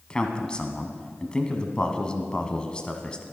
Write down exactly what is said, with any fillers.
count them, someone, and think of the bottles and bottles of stuff they still